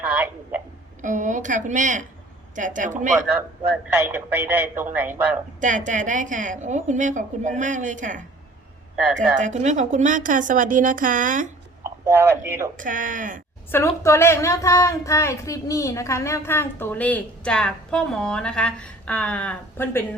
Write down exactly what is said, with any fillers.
หาอีกอ่ะโอ้ค่ะคุณแม่จ่าจ่าคุณแม่ว่าใครจะไปได้ตรงไหนบ้างจ่าจ่าได้ค่ะโอ้คุณแม่ขอบคุณมากมากเลยค่ะจ่าจ่าคุณแม่ขอบคุณมากค่ะสวัสดีนะคะสวัสดีลูกค่ะสรุปตัวเลขแนวทางท้ายคลิปนี้นะคะแนวทางตัวเลขจากพ่อหมอนะคะอ่าเพิ่นเป็น